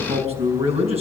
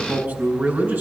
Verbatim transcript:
multiple religious